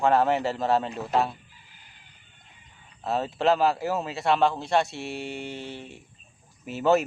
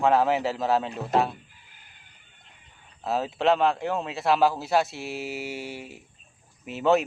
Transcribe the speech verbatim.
namin dahil maraming lutang. Uh, ito pala, mga, yung, may kasama akong isa, si Mimoy.